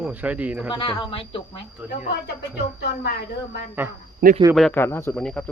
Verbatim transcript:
โอ้ใช้ดีนะครับทุกคนเอาไม้จุกไหมแล้วก็จะไปจุกจนบ่ายเด้อบ้านเรานี่คือบรรยากาศล่าสุดวันนี้ครับ